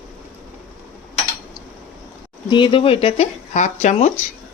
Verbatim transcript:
দিয়ে দেবো এটাতে হাফ চামচ